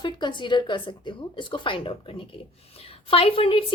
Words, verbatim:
Fit consider कर सकते हो इसको फाइंड आउट करने के लिए। Five hundred